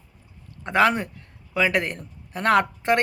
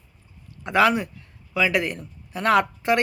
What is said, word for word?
അതാണ് വേണ്ടതേനും. കാരണം അത്ര